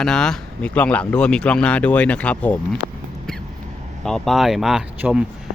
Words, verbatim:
นะมีกล้องหลังด้วยมีกล้องหน้าด้วยนะครับผมต่อไปมาชม